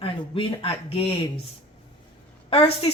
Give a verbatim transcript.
and win at games. Her sister